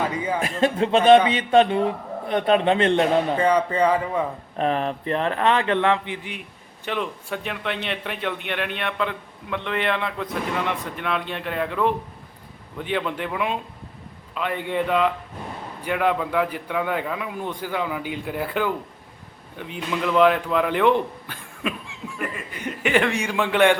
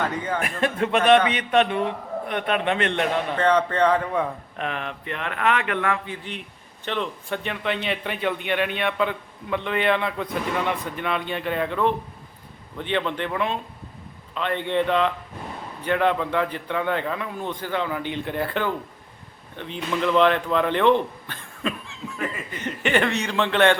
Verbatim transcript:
ਪਤਾ ਵੀ ਤੁਹਾਨੂੰ ਤੁਹਾਡੇ ਨਾਲ ਮਿਲ ਲੈਣਾ ਨਾ ਪਿਆਰ ਪਿਆਰ ਵਾ ਹਾਂ ਪਿਆਰ ਆਹ ਗੱਲਾਂ ਵੀਰ ਜੀ ਚਲੋ ਸੱਜਣ ਤਾਈਆਂ ਇਸ ਤਰ੍ਹਾਂ ਹੀ ਚੱਲਦੀਆਂ ਰਹਿਣੀਆਂ ਪਰ ਮਤਲਬ ਇਹ ਆ ਨਾ ਕੋਈ ਸੱਜਣਾ ਨਾਲ ਸੱਜਣਾ ਵਾਲੀਆਂ ਕਰਿਆ ਕਰੋ ਵਧੀਆ ਬੰਦੇ ਬਣੋ ਆਏ ਗਏ ਦਾ ਜਿਹੜਾ ਬੰਦਾ ਜਿਸ ਤਰ੍ਹਾਂ ਦਾ ਹੈਗਾ ਨਾ ਉਹਨੂੰ ਉਸੇ ਹਿਸਾਬ ਨਾਲ ਡੀਲ ਕਰਿਆ ਕਰੋ ਵੀਰ ਮੰਗਲਵਾਰ ਐਤਵਾਰ ਵਾਲਿਓ ਵੀਰ ਮੰਗਲ ਐਤਵਾਰ